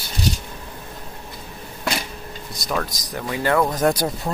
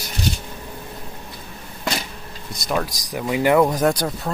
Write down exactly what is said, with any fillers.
If it starts, then we know that's our problem.